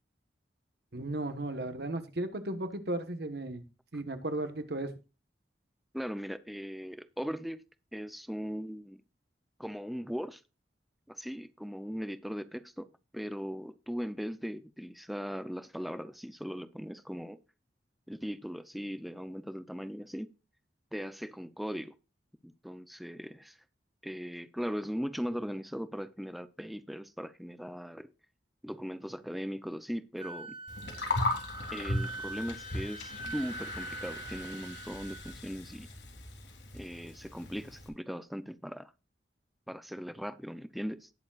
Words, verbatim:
No, no, la verdad no. Si quieres cuente un poquito a ver si se me, si me acuerdo algo de eso. Claro, mira, eh, Overleaf es un, como un Word, así como un editor de texto, pero tú en vez de utilizar las palabras así, solo le pones como el título así, le aumentas el tamaño y así, te hace con código. Entonces, eh, claro, es mucho más organizado para generar papers, para generar documentos académicos así, pero el problema es que es súper complicado, tiene un montón de funciones y eh, se complica, se complica bastante para, para hacerle rápido, ¿me entiendes?